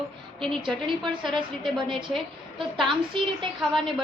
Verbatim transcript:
તેની ચટણી પણ સરસ રીતે બને છે। તો તામસી રીતે ખાવાને